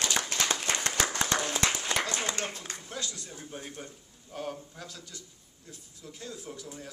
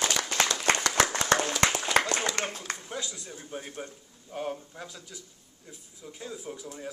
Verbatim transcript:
Um, let's open up for, for questions to everybody, but um, perhaps I just, if it's okay with folks, I want to ask